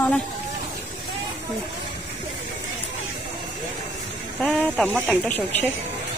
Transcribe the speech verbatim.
nè ta tầm mất tặng cho sầu chết